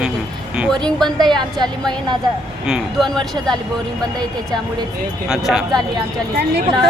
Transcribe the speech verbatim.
boring बंद आहे आमच्या महिना दोन वर्ष झाली बोरिंग बंद आहे त्याच्यामुळे झाली आमच्या